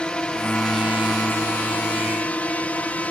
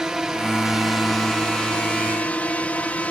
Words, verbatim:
(no speech)